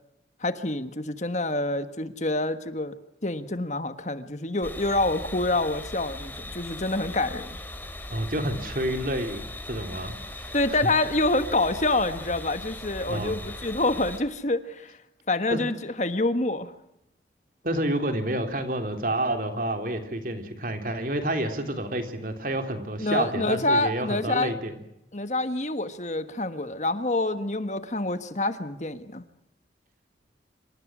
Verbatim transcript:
还挺就是真的就觉得这个电影真的蛮好看的，就是又又让我哭又让我笑的那种，就是真的很感人。哦，就很催泪这种吗？对，但他又很搞笑，你知道吧？就是我就不哦，剧透了，就是反正就是很幽默。但是如果你没有看过《哪吒二》的话，我也推荐你去看一看，因为它也是这种类型的，它有很多哪笑点，哪但是也有很多泪吒哪吒点。哪吒一我是看过的，然后你有没有看过其他什么电影呢？